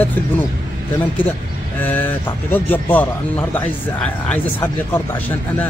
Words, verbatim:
في البنوك تمام كده. آه تعقيدات جباره. انا النهارده عايز عايز اسحب لي قرض عشان انا